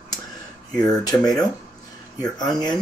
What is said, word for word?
your tomato, your onion,